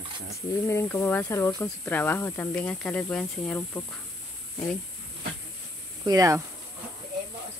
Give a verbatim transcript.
Sí, miren cómo va Salvador con su trabajo. También acá les voy a enseñar un poco. Miren. Cuidado.